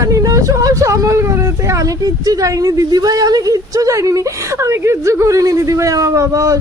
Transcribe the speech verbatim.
জানি না, সব সামাল করেছে, আমি কিচ্ছু যাইনি দিদি ভাই, আমি কিচ্ছু জানিনি, আমি কিচ্ছু করিনি দিদি ভাই, আমার বাবা